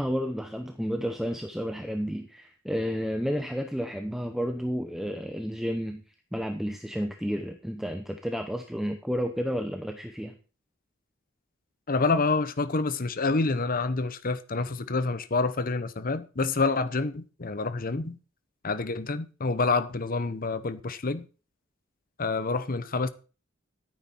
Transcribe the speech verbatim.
أنا برضه دخلت كمبيوتر ساينس بسبب الحاجات دي. آه، من الحاجات اللي بحبها برضه آه، الجيم. بلعب بلاي ستيشن كتير. انت انت بتلعب اصلا كورة وكده ولا مالكش فيها؟ انا بلعب اه شويه كوره بس مش قوي لان انا عندي مشكله في التنفس وكده فمش بعرف اجري مسافات بس بلعب جيم يعني بروح جيم عادي جدا وبلعب بنظام ب- بالبوش ليج. أه بروح من خمس